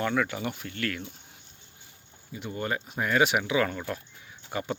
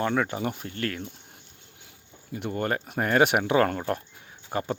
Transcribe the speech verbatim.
മണ്ണിട്ടങ്ങ് fill ചെയ്യുന്നു. ഇതുപോലെ നേരെ സെൻറ്റർ വേണം കേട്ടോ. കപ്പ